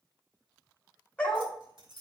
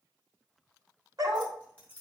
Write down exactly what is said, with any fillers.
(no speech)